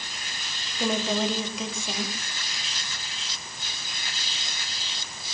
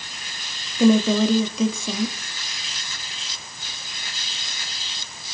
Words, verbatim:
The nobility of good scent.